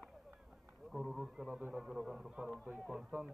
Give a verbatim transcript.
Scorul urcă la doi la zero pentru Farul doi Constanța.